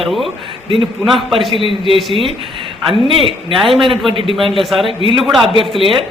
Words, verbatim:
దీన్ని పునః పరిశీలన చేసి అన్ని న్యాయమైనటువంటి డిమాండ్లే సార్, వీళ్ళు కూడా అభ్యర్థులే.